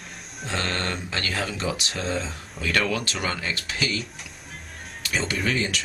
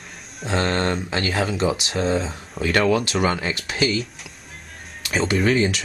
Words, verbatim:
um, and you haven't got uh, or you don't want to run X P, it will be really interesting